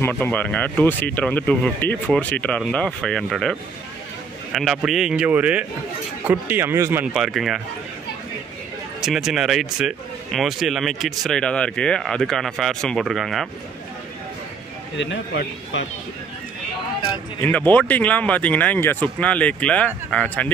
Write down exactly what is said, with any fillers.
மட்டும் பாருங்கள். Two seater வந்து டூ ஃபிஃப்டி, ஃபோர் சீட்டராக இருந்தால் ஃபைவ் ஹண்ட்ரடு. அண்ட் அப்படியே இங்கே ஒரு குட்டி அம்யூஸ்மெண்ட் பார்க்குங்க. சின்ன சின்ன ரைட்ஸு, மோஸ்ட்லி எல்லாமே கிட்ஸ் ரைடாக தான் இருக்குது. அதுக்கான ஃபேர்ஸும் போட்டிருக்காங்க. இது என்ன பார்க்? இந்த போட்டிங்லாம் பார்த்தீங்கன்னா இங்கே சுக்னா லேக்கில் சண்டி